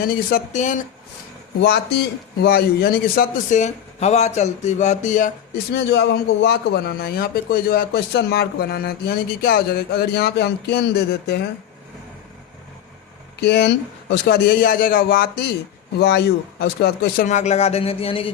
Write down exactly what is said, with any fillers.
यानी कि सत्येन वाति वायु, यानी कि सत्य से हवा चलती बहती है। इसमें जो है अब हमको वाक बनाना है, यहाँ पे कोई जो है क्वेश्चन मार्क बनाना है। तो यानी कि क्या हो जाएगा, अगर यहाँ पे हम केन दे देते हैं, केन, उसके बाद यही आ जाएगा वाति वायु, और उसके बाद क्वेश्चन मार्क लगा देंगे। तो यानी कि